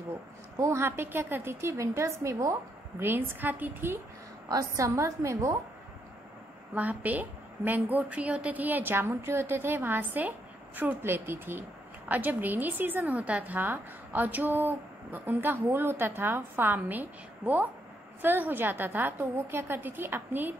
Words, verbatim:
वो वो वहाँ पे क्या करती थी, विंटर्स में वो ग्रेन्स खाती थी और समर्स में वो वहाँ पे मैंगो ट्री होते थे या जामुन ट्री होते थे, वहाँ से फ्रूट लेती थी। और जब रेनी सीज़न होता था और जो उनका होल होता था फार्म में वो फिल हो जाता था, तो वो क्या करती थी, अपनी